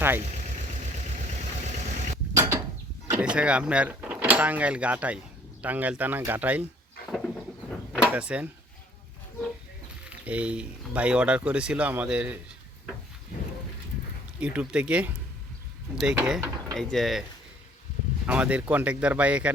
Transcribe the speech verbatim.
Tile এসে আপনার টাঙ্গাইল গাটাইল টাঙ্গাইল থানা গাটাইল দেখতেছেন। এই ভাই অর্ডার করেছিল আমাদের ইউটিউব থেকে দেখে, এই যে আমাদের কন্ট্রাক্টর ভাই এখানে